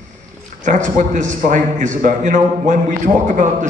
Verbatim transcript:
That's what this fight is about. You know, when we talk about the